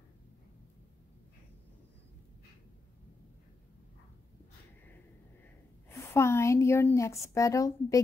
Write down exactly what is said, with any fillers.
Find your next petal.